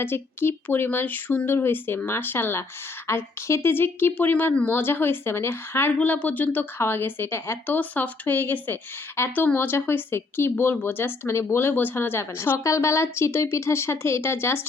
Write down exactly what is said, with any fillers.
যে কি পরিমাণ সুন্দর হয়েছে মাশাআল্লাহ, আর খেতে যে কি পরিমাণ মজা হয়েছে, মানে হাড়গুলা পর্যন্ত খাওয়া গেছে। এটা এত সফট হয়ে গেছে, এত মজা হয়েছে কি বলবো, জাস্ট মানে বলে বোঝানো যাবে না। সকালবেলা চিতই পিঠার সাথে এটা জাস্ট